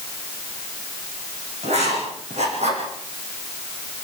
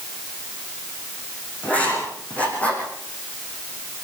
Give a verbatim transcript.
(no speech)